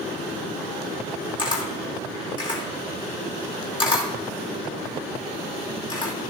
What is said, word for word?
(no speech)